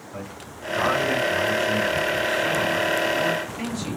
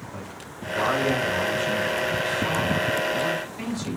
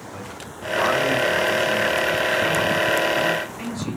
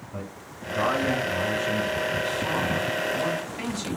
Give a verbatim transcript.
Vai. Vai. Enchi.